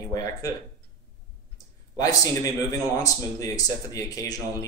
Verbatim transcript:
any way I could. Life seemed to be moving along smoothly except for the occasional